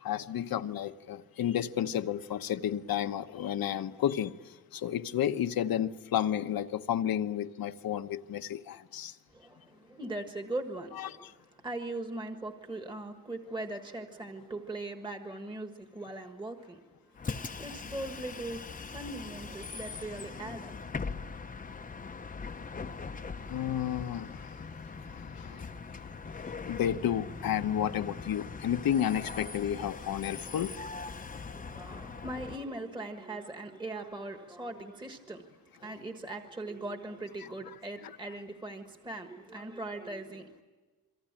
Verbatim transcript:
has become like uh, indispensable for setting timer when I am cooking. So it's way easier than flumming like a fumbling with my phone with messy ads. That's a good one. I use mine for qu- uh, quick weather checks and to play background music while I'm working. It's those little conveniences that really add up. They do. And what about you? Anything unexpected you have found helpful? My email client has an A I powered sorting system, and it's actually gotten pretty good at identifying spam and prioritizing